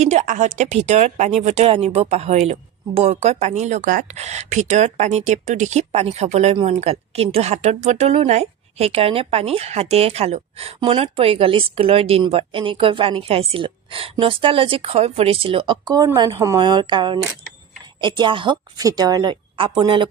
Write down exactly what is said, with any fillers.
কিন্তু আহতে ভিতৰত পানী বটল আনিব পাহৰিলো বৰকৈ পানী লগাত ভিতৰত পানী টেপটো দেখি পানী খাবলৈ মন গল কিন্তু হাতত বটলো নাই সেইকাৰণে পানী হাতেৰে খালো মনত পৰি গল স্কুলৰ দিনবোৰ এনেকৈ পানী খাইছিলো নষ্টালজিক হৈ পৰিছিলো অকণমান সময়ৰ কাৰণে এতিয়া হক ভিতৰলৈ আপোনালোক